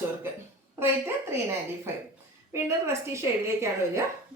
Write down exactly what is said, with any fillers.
Work rate three ninety five. വീണ്ടും rusty ഷെയ്ഡിലേക്കാണ് വരിക.